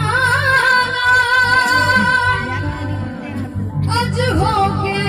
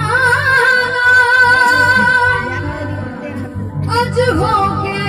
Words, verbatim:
आज हो के